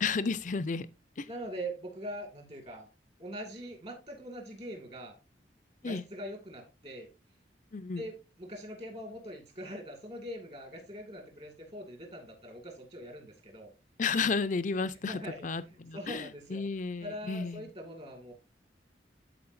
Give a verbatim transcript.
ですよね。なので僕がなんていうか同じ全く同じゲームが画質が良くなって、うんうん、で昔の競馬を元に作られたそのゲームが画質が良くなってプレステフォーで出たんだったら僕はそっちをやるんですけどね、リマスターとかあっての、そうなんですよ、えー、ただ、えー、そういったものはも